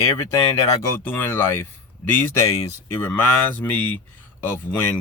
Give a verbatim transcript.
everything that I go through in life these days, it reminds me of when